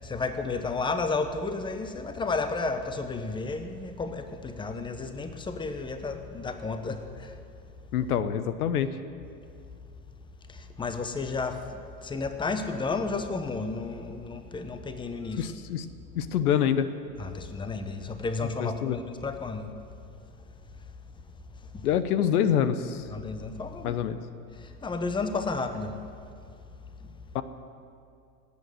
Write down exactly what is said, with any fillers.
Você vai comer, tá lá nas alturas, aí você vai trabalhar para sobreviver, é complicado, né? Às vezes nem para sobreviver tá, dá conta. Então, exatamente. Mas você já, você ainda está estudando ou já se formou? Não, não, não peguei no início. Estudando ainda. Ah, está estudando ainda. E sua previsão de formatura para quando? Daqui uns dois anos. Ah, dois anos falta? Mais ou menos. Ah, mas dois anos passa rápido.